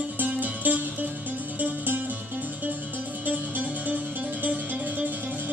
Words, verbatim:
(no speech)